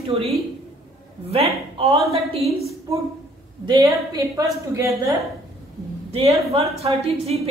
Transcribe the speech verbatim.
story when all the teams put their papers together. There were thirty-three papers.